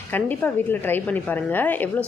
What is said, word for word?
கண்டிப்பாக வீட்டில் ட்ரை பண்ணி பாருங்கள். எவ்வளோ